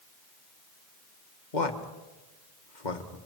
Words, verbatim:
What? Fuego.